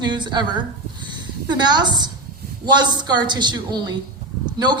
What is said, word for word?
news ever. The mass was scar tissue only. No